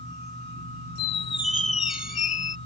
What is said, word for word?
(no speech)